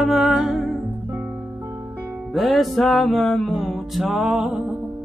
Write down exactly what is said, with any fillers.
Bersamamu tak